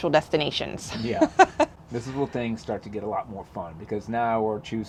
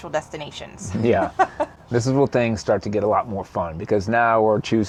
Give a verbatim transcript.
destinations. Yeah. This is where things start to get a lot more fun, because now we're choosing